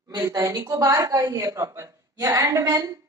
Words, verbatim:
मिलता है। निकोबार का ही है प्रॉपर। या एंडमैन